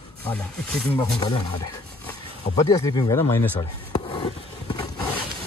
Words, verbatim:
Hala, sleeping में phone कर लेना आधे, और बढ़िया sleeping है ना माइनस वाले।